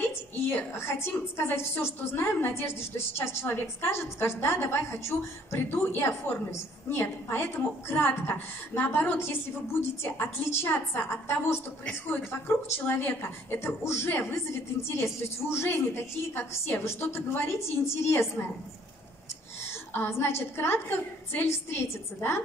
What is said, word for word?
И хотим сказать все, что знаем, в надежде, что сейчас человек скажет, скажет, да, давай, хочу, приду и оформлюсь. Нет, поэтому кратко. Наоборот, если вы будете отличаться от того, что происходит вокруг человека, это уже вызовет интерес. То есть вы уже не такие, как все, вы что-то говорите интересное. Значит, кратко, цель встретиться, да?